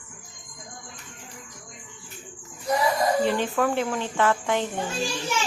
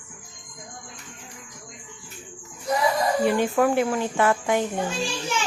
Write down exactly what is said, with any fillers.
Uniform din mo ni tatay din.